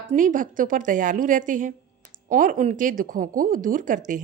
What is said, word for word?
अपने भक्तों पर दयालु रहते हैं और उनके दुखों को दूर करते हैं।